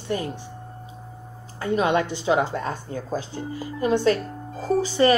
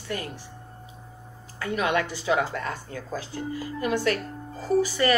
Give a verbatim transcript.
things. You know, I like to start off by asking you a question. I'm going to say, who said